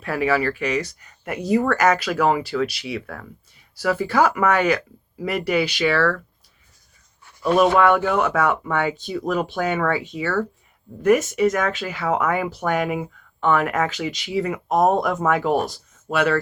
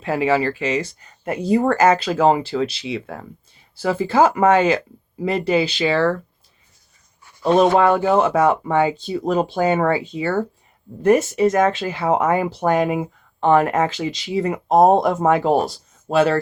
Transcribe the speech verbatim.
depending on your case, that you were actually going to achieve them. So if you caught my midday share a little while ago about my cute little plan right here, this is actually how I am planning on actually achieving all of my goals, whether